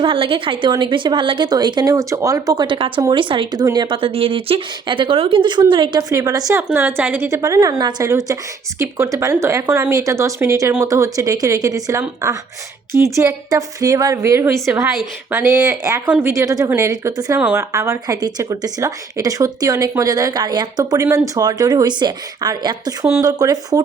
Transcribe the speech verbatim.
ভালো লাগে, খাইতে অনেক বেশি ভালো লাগে। তো এখানে হচ্ছে অল্প কয়টা কাঁচামরিচ আর একটু ধনিয়া পাতা দিয়ে দিচ্ছি, এতে করেও কিন্তু সুন্দর একটা ফ্লেভার আছে। আপনারা চাইলে দিতে পারেন আর না চাইলে হচ্ছে স্কিপ করতে পারেন। তো এখন আমি এটা দশ মিনিটের মতো হচ্ছে রেখে রেখে দিয়েছিলাম। আহ কি যে একটা ফ্লেভার বের হয়েছে ভাই, মানে এখন ভিডিওটা যখন এডিট করতেছিলাম আমার আবার খাইতে ইচ্ছে করতেছিল। এটা সত্যি অনেক মজাদার আর এত পরিমাণ ঝরঝরে হয়েছে আর এত সুন্দর করে ফুট